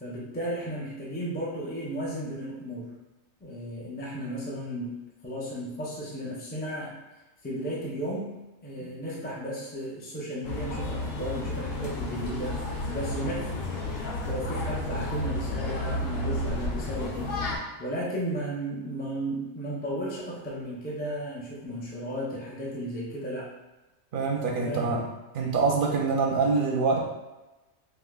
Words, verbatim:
فبالتالي احنا محتاجين برضو ايه نوازن بين الامور. آه، ان احنا مثلا خلاص نخصص لنفسنا في بدايه اليوم آه، نفتح بس السوشيال ميديا، نشوف الاخبار، نشوف الحاجات الجديده، بس نفتح حتى لو في حاجه تحكمنا رساله نعرفها رساله ايه، ولكن ما ما ما نطولش اكتر من كده، نشوف منشورات الحاجات اللي زي كده لا. فهمتك. انت فاهم؟ انت قصدك اننا نقلل الوقت